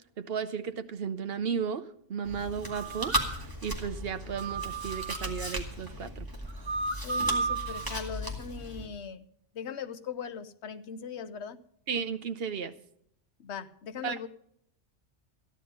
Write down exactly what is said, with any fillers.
Le puedo decir que te presente un amigo, mamado, guapo, y pues ya podemos así de que salir a dates los cuatro. Uy, no, súper jalo, déjame, déjame busco vuelos para en quince días, ¿verdad? Sí, en quince días. Va, déjame... Para...